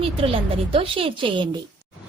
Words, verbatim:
మిత్రులందరితో share చేయండి.